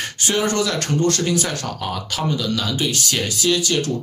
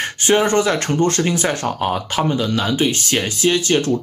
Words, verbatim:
虽然说在成都世乒赛上啊，他们的男队险些借助